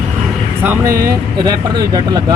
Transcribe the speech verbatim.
ਸਾਹਮਣੇ ਰੈਪਰ ਦੇ ਵਿੱਚ ਡੱਟ ਲੱਗਾ।